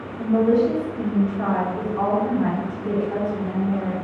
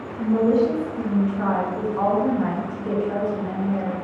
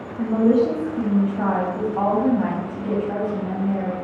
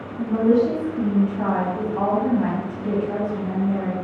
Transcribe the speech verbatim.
The malicious scheme tried with all her might to get Tritona married.